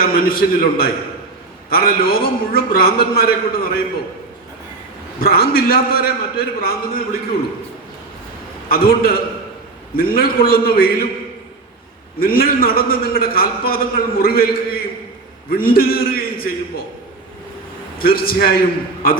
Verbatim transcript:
മനുഷ്യനിലുണ്ടായി. കാരണം ലോകം മുഴുവൻ ഭ്രാന്തന്മാരെ കൊണ്ട് പറയുമ്പോൾ ഭ്രാന്തില്ലാത്തവരെ മറ്റൊരു ഭ്രാന്തനെ വിളിക്കുകയുള്ളൂ. അതുകൊണ്ട് നിങ്ങൾ കൊള്ളുന്ന വെയിലും നിങ്ങൾ നടന്ന് നിങ്ങളുടെ കാൽപാദങ്ങൾ മുറിവേൽക്കുകയും വിണ്ടുകീറുകയും ചെയ്യുമ്പോൾ തീർച്ചയായും അത്